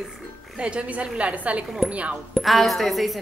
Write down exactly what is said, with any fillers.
De hecho, en mi celular sale como miau. Ah, miau. Ustedes se dicen